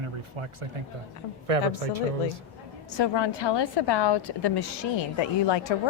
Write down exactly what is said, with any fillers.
It reflects, I think, the fabrics I chose. So Ron, tell us about the machine that you like to work